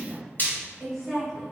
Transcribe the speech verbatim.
Exactly.